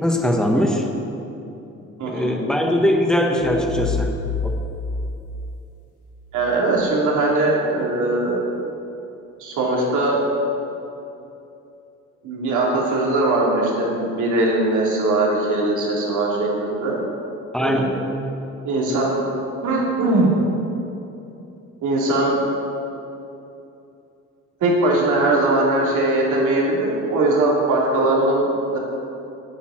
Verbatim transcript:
Nasıl kazanmış? Ee, bence de güzel bir şey açıkçası. Yani evet, şimdi hani e, sonuçta bir atasözü de vardır işte, bir elin nesi var, iki elin sesi var şeklinde. Aynen. İnsan insan tek başına her zaman her şeye yetemeyebilir. O yüzden başkalarının